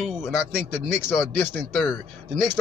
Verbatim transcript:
And I think the Knicks are a distant third. The Knicks